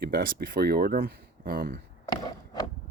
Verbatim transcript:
best before you order them. Um,